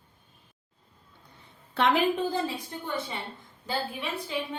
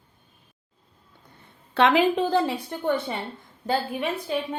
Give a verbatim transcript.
Coming to the next question, the given statement